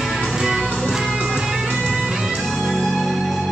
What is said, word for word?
(no speech)